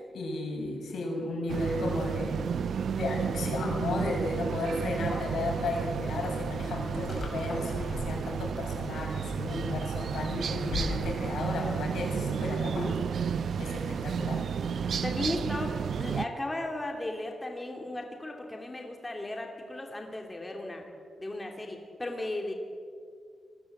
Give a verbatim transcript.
y sí, un nivel como de, de adicción, ¿no? De, de no poder frenar, de verla y de mirar, se maneja mucho suspenso, y sean tantos personajes, un universo tan inteligente creado, la verdad que es súper atrapante, es espectacular. También está, acaba de leer también un artículo, porque a mí me gusta leer artículos antes de ver una, de una serie, pero me